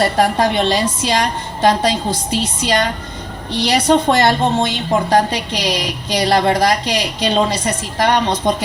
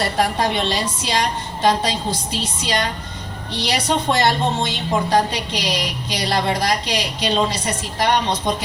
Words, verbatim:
de tanta violencia, tanta injusticia, y eso fue algo muy importante que, que la verdad que, que lo necesitábamos, porque